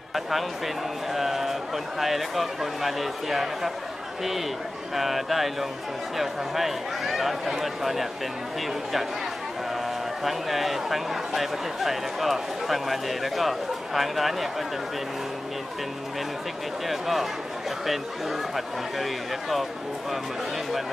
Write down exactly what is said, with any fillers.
ทั้งเป็นคนไทยและก็คนมาเลเซียนะครับที่ได้ลงโซเชียลทำให้ร้านซัมเมอร์ทอยเนี่ยเป็นที่รู้จักทั้งในทั้งในประเทศไทยแล้วก็ทางมาเลแล้วก็ทางร้านเนี่ยก็จะเป็นเป็นเมนูซิกเนเจอร์ก็จะเป็นปูผัดผงกะหรี่แล้วก็ปูหมึกนึ่งวัน